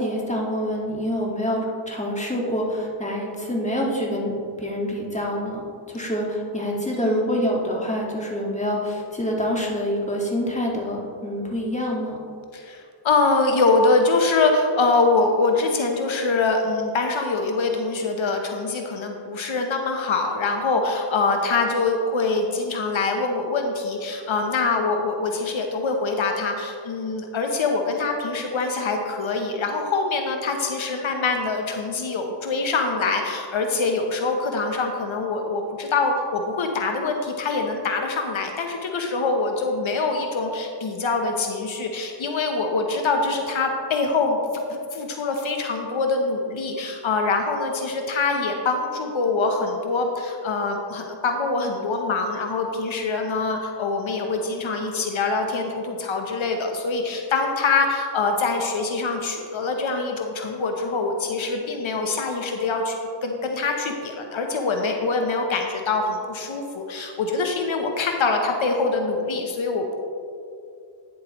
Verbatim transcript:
也想问问你，有没有尝试过哪一次没有去跟别人比较呢？就是你还记得，如果有的话，就是有没有记得当时的一个心态的嗯不一样呢？呃，有的就是呃，我我之前就是嗯，班上有一位同学的成绩可能不是那么好，然后呃，他就会经常来问我问题，呃，那我我我其实也都会回答他，嗯，而且我跟他平时关系还可以，然后后面呢，他其实慢慢的成绩有追上来，而且有时候课堂上可能我我不知道我不会答的问题，他也能答得上来，但是这个时候我就没有一种比较的情绪，因为我我知道这是他背后付付出了非常多的努力，呃，然后呢，其实他也帮助过我很多，呃，很帮过我很多忙，然后平时呢，呃，我们也会经常一起聊聊天、吐吐槽之类的，所以当他呃在学习上取得了这样一种成果之后，我其实并没有下意识的要去跟跟他去比了，而且我也没我也没有感觉到很不舒服，我觉得是因为我看到了他背后的努力，所以我